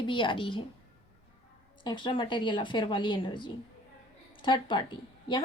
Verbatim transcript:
भी आ रही है, एक्स्ट्रा मटेरियल अफेयर वाली एनर्जी, थर्ड पार्टी। यहाँ